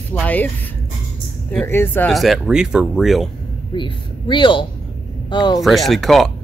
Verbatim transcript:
Life. There is a... Is that reef or reel? Reef. Reel. Oh, freshly yeah. caught.